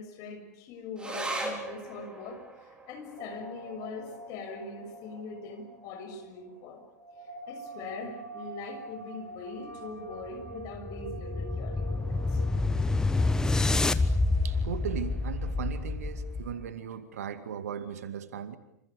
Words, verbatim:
just read Q and or work, and suddenly you are staring in a scene you didn't audition in for. I swear, life would be way too boring without these little chaotic moments. Totally. And the funny thing is, even when you try to avoid misunderstanding,